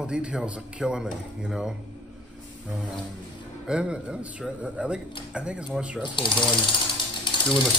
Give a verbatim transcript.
Details are killing me, you know. Um, and, and it's stress. I think I think it's more stressful than doing the